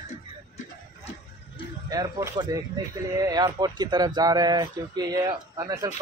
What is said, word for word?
airport को देखने के लिए एयरपोर्ट की तरफ जा रहे हैं, क्योंकि ये अरुणाचल